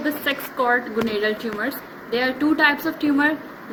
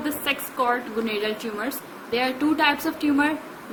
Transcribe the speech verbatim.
The sex cord gonadal tumors. There are two types of tumor.